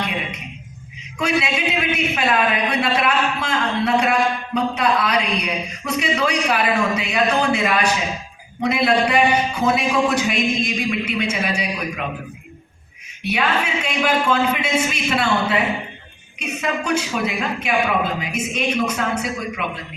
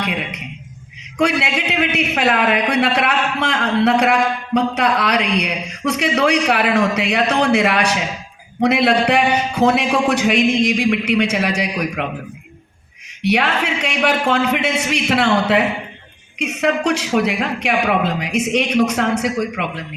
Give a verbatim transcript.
के रखें। कोई नेगेटिविटी फैला रहा है, कोई नकारात्मक नकारात्मकता आ रही है, उसके दो ही कारण होते हैं। या तो वो निराश है, उन्हें लगता है खोने को कुछ है ही नहीं, ये भी मिट्टी में चला जाए कोई प्रॉब्लम नहीं। या फिर कई बार कॉन्फिडेंस भी इतना होता है कि सब कुछ हो जाएगा, क्या प्रॉब्लम है, इस एक नुकसान से कोई प्रॉब्लम नहीं।